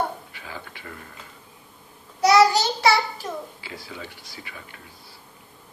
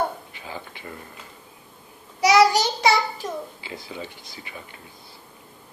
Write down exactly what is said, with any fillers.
Tractor. Daddy, tractor. Casey likes to see tractors.